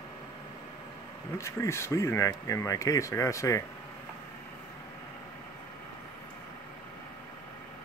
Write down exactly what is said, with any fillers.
It looks pretty sweet in that in my case, I gotta say.